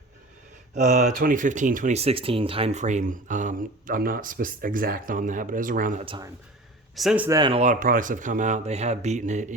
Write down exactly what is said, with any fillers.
Uh, twenty fifteen, twenty sixteen time frame. Um, I'm not specific, exact on that, but it was around that time. Since then, a lot of products have come out. They have beaten it